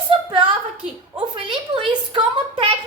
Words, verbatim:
Isso prova que o Filipe Luís, como técnico